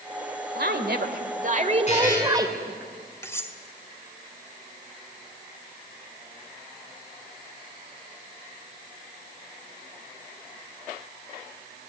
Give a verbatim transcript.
I never kept a diary in my life.